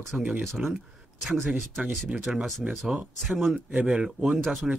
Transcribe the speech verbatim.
성경에서는 창세기 십 장 이십일 절 말씀에서 셈은 에벨 온 자손의